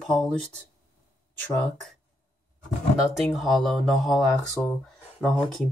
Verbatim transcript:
polished truck. Nothing hollow, no hollow axle, no hollow key